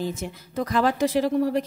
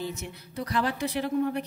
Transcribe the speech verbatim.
দিয়েছে। তো খাবার তো সেরকমভাবে